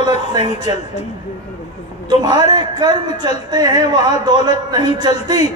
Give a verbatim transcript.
दौलत नहीं चलती, तुम्हारे कर्म चलते हैं वहां दौलत नहीं चलती।